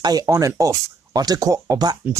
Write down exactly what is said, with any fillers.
I on and off. Oteko oba